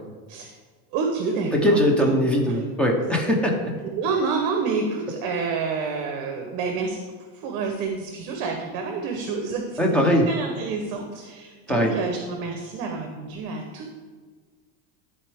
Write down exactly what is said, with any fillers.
OK, T'inquiète, je d'accord. vais terminer vite, oui. Ouais. Non, non, non, mais écoute, heu, beh, merci beaucoup pour, heu, cette discussion. J'ai appris pas mal de choses. Ouais, C'était pareil. hyper intéressant. Donc, Pareil. heu, je te remercie d'avoir répondu à toutes